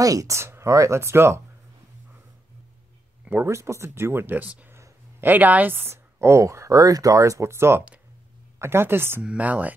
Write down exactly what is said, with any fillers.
Right. Alright, let's go. What are we supposed to do with this? Hey guys! Oh, hey guys, what's up? I got this mallet.